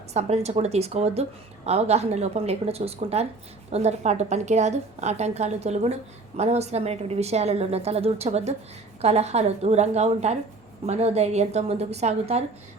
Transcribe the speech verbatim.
సంప్రదించకుండా తీసుకోవద్దు. అవగాహన లోపం లేకుండా చూసుకుంటారు. తొందరపాటు పనికిరాదు. ఆటంకాలు తొలగును. అనవసరమైనటువంటి విషయాలలో తలదూర్చవద్దు. కలహాలు దూరంగా ఉంటారు. మనోధైర్యంతో ముందుకు సాగుతారు.